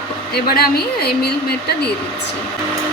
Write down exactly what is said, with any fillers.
এবারে আমি এই মিল্ক মেডটা দিয়ে দিচ্ছি।